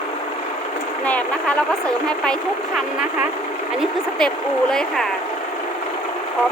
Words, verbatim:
แหนบนะคะเราก็เสริมให้ไปทุกคันนะคะอันนี้คือสเต็ปอูเลยค่ะ